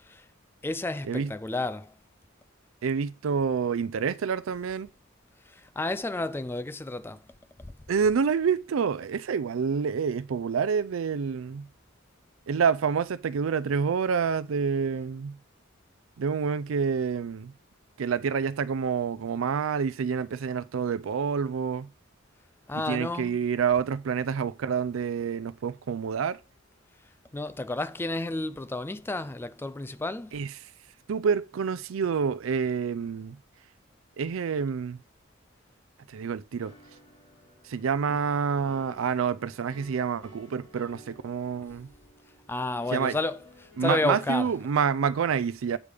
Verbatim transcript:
Esa es He vis- espectacular. he visto Interestelar también. Ah, esa no la tengo. ¿De qué se trata? Eh, ¿no la he visto? Esa igual eh, es popular, es del... Es la famosa esta que dura tres horas de, de un weón que, que la Tierra ya está como, como mal y se llena, empieza a llenar todo de polvo y Ah, tienen que no. ir a otros planetas a buscar a dónde nos podemos como mudar. No, ¿te acordás quién es el protagonista? ¿El actor principal? Es súper conocido. em, es... em, te digo el tiro. Se llama... Ah, no, el personaje se llama Cooper, pero no sé cómo... Ah, Se bueno, llama ya lo, ya lo Ma- voy a buscar. Matthew Ma- McConaughey, se llama.